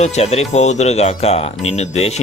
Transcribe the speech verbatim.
చెదరిపోవుదురుగాక, నిన్ను ద్వేషి